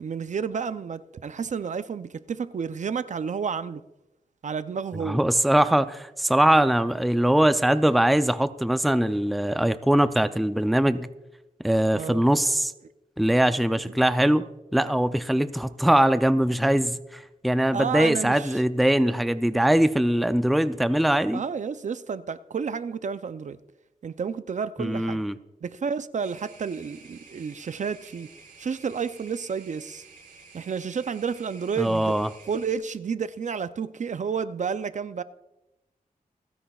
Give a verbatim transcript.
من غير بقى ما ت... انا حاسس ان الايفون بيكتفك ويرغمك على اللي هو عامله على دماغه هو. هو الصراحة الصراحة أنا اللي هو ساعات ببقى عايز أحط مثلا الأيقونة بتاعة البرنامج آه، في اه النص، اللي هي عشان يبقى شكلها حلو. لا، هو بيخليك تحطها على جنب، مش عايز. يعني أنا اه بتضايق انا ساعات، مش بتضايقني الحاجات دي. دي عادي في الأندرويد بتعملها عادي. اه يس يا اسطى، انت كل حاجه ممكن تعمل في اندرويد، انت ممكن تغير كل حاجه. امم. ده كفايه يا اسطى، حتى ال- ال- الشاشات فيه، شاشه الايفون لسه اي بي اس. احنا الشاشات عندنا في الاندرويد اه. فول اتش دي داخلين على تو كيه اهوت، بقالنا كام بقى.